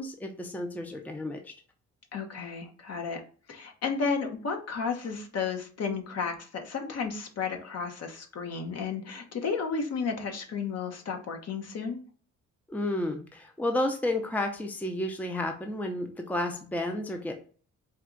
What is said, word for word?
if the sensors are damaged. Okay, got it. And then what causes those thin cracks that sometimes spread across a screen? And do they always mean the touchscreen will stop working soon? Mm. Well, those thin cracks you see usually happen when the glass bends or get